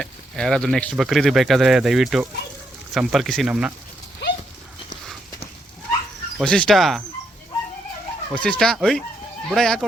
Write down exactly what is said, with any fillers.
ಯಾರಾದರೂ ನೆಕ್ಸ್ಟ್ ಬಕ್ರೀದ್ ಬೇಕಾದರೆ ದಯವಿಟ್ಟು ಸಂಪರ್ಕಿಸಿ ನಮ್ಮನ್ನ. ವಸಿಷ್ಠ ವಸಿಷ್ಠ ಒಯ್ ಬುಡ ಯಾಕೆ